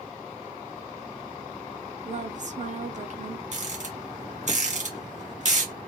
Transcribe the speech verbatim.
Love, smile, Document.